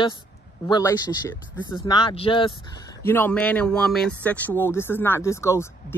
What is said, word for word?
just relationships. This is not just, you know, man and woman, sexual. This is not, this goes deep.